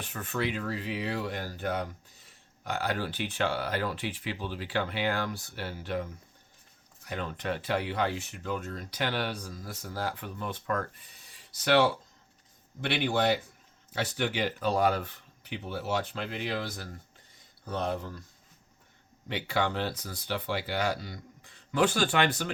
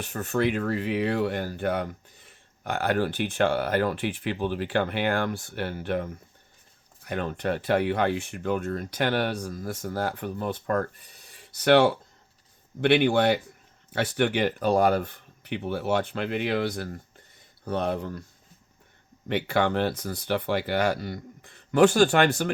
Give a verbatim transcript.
for free to review, and um, I, I don't teach uh, I don't teach people to become hams, and um, I don't uh, tell you how you should build your antennas and this and that for the most part. So, but anyway, I still get a lot of people that watch my videos, and a lot of them make comments and stuff like that, and most of the time somebody